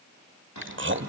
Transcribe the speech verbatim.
(no speech)